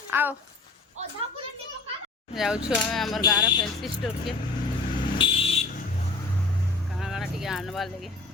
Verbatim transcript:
आओ जाऊँ आम आम गाँव फैंसी स्टोर के कहाँ कहाँ टे आनबार लगे।